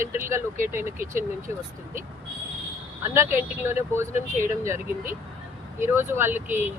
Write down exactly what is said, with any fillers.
సెంట్రల్గా locate అయిన kitchen నుంచి వస్తుంది. అన్న క్యాంటీన్లోనే భోజనం చేయడం జరిగింది. ఈరోజు వాళ్ళకి